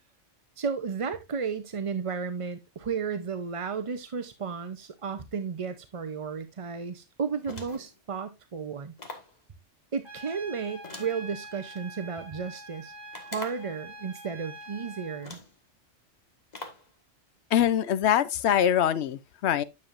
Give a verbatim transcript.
So that creates an environment where the loudest response often gets prioritized over the most thoughtful one. It can make real discussions about justice harder instead of easier. And that's the irony, right?